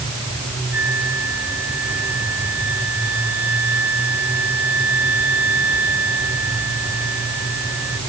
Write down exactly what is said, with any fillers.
(no speech)